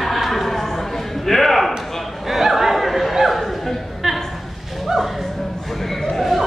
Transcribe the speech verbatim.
Yeah!